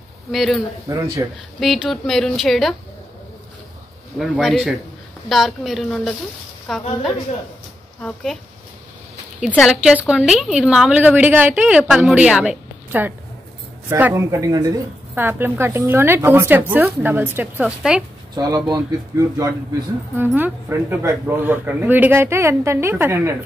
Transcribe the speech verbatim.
Maroon maroon shade, beetroot maroon shade, wine shade, dark maroon ఉండదు కాకుండా. Okay, ఇది select చేసుకోండి. ఇది మామూలుగా విడిగా అయితే పదమూడు యాభై స్టార్ట్. ఫ్యాప్లమ్ కటింగ్ అండి, ఇది ఫ్యాప్లమ్ కటింగ్ లోనే టూ స్టెప్స్ డబుల్ స్టెప్స్ వస్తాయి. చాలా బాగుంది, pure georgette piece. Front to back blouse work అండి. విడిగా అయితే ఎంత అండి?